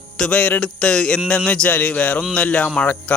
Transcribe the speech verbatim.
പത്ത് പേരെടുത്ത് എന്താണെന്ന് വെച്ചാൽ വേറെ ഒന്നുമല്ല, മഴക്കാലം